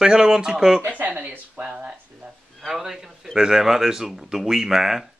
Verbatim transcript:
Say hello, Auntie oh, Puck. Get Emily as well, that's lovely. How are they going to fit? There's Emma, there's the, the wee man.